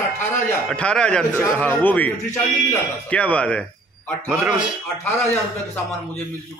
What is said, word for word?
अठारह हजार अठारह हजार हाँ वो भी क्या बात है, मतलब अठारह हजार रुपए का सामान मुझे मिल चुका।